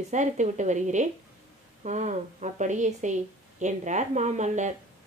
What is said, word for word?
விசாரித்து விட்டு வருகிறேன். ஆ, அப்படியே செய் என்றார் மாமல்லர்.